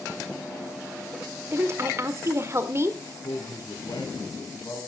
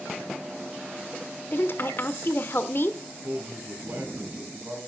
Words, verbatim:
Didn't I ask you to help me?